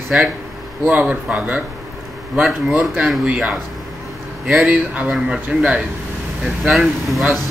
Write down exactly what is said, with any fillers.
said, O our Father, what more can we ask? Here is our merchandise returned to us